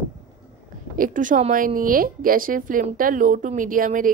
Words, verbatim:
একটু সময় নিয়ে গ্যাসের ফ্লেমটা লো টু মিডিয়ামে